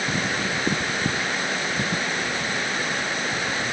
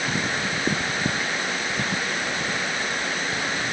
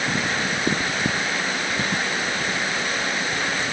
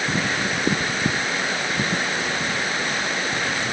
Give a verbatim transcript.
(no speech)